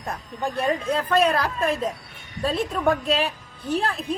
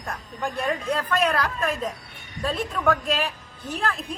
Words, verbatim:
ಇವಾಗ ಎರಡು F I R ಆಗ್ತಾ ಇದೆ. ದಲಿತರ ಬಗ್ಗೆ